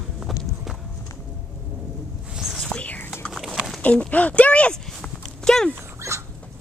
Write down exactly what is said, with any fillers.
This is weird. And there he is! Get him!